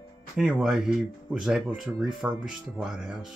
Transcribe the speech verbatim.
Anyway, he was able to refurbish the White House.